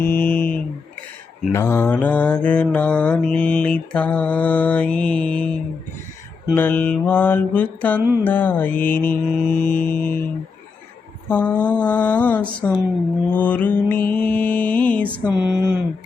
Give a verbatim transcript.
நானாக நான் இல்லை தாயே, நல்வாழ்வு தந்தாயே நீ. பாசம் ஒரு நேசம்